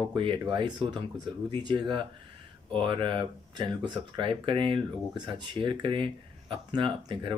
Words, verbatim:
कोई एडवाइस हो तो हमको ज़रूर दीजिएगा, और चैनल को सब्सक्राइब करें, लोगों के साथ शेयर करें, अपना अपने घर